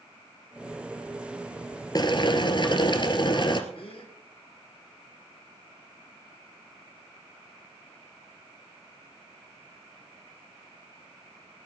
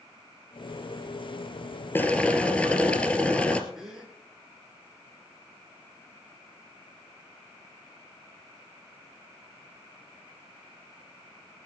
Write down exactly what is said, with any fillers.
(no speech)